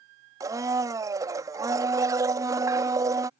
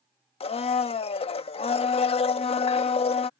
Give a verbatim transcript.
(no speech)